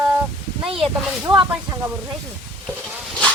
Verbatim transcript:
नाहीये तर मग घेऊ आपण सांगा बरोबर नाही.